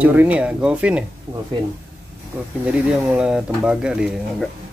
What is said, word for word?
Cur ini ya, Golvin ya? Golvin. Golvin, jadi dia mulai tembaga dia, agak